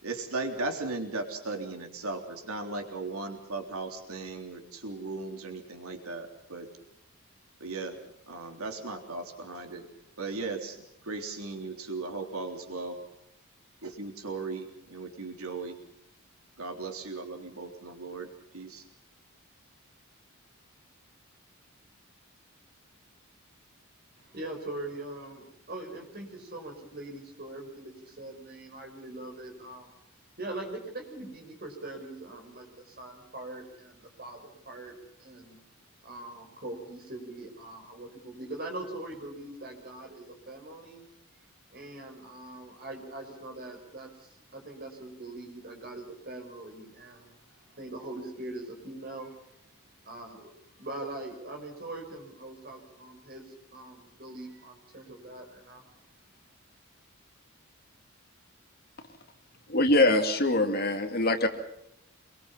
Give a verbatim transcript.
It's like that's an in-depth study in itself. It's not like a one clubhouse thing or two rooms or anything like that. But, but yeah, um, that's my thoughts behind it. But yeah, it's great seeing you too. I hope all is well with you, Tori, and with you, Joey. God bless you. I love you both in the Lord. Peace. Yeah, Tori. Um, oh, and thank you so much, ladies, for everything that you said, man. I really love it. Um, yeah, like there can, can be deeper studies, um, like the son part and the father part, and um, cohesively uh, what people believe. Because I know Tori believes that God is a family, and um, I I just know that that's I think that's his belief, that God is a family, and I think the Holy Spirit is a female. Um, but like I mean, Tori can always talk um, his um, belief on terms of that, you know. Well, yeah, sure, man. And like I,